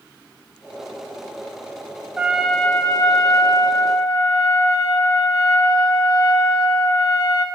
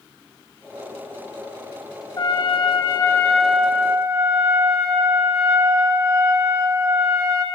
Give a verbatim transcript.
(no speech)